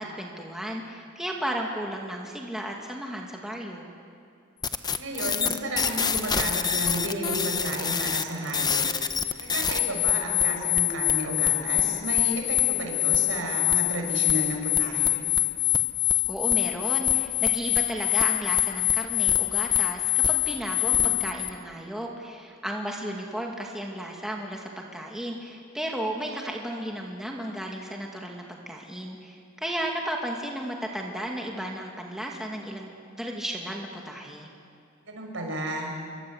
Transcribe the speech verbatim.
at kwentuhan, kaya parang kulang ng sigla at samahan sa baryo. Ngayon, mas maraming gumagamit ng libreng pagkain para sa hayop. Nagkakaiba ba ang klase ng karne o gatas? May epekto ba ito sa mga tradisyonal na putahe? Oo, meron. Nag-iiba talaga ang lasa ng karne o gatas kapag binago ang pagkain ng hayop. Ang mas uniform kasi ang lasa mula sa pagkain, pero may kakaibang linamnam ang galing sa natural na pagkain. Kaya napapansin ng matatanda na iba na ang panlasa ng ilang tradisyonal na putahe. Ganun pala.